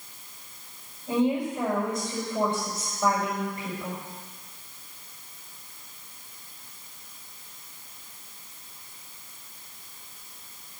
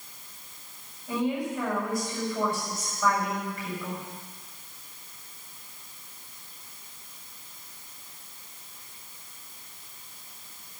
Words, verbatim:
In youth, there are always two forces fighting people.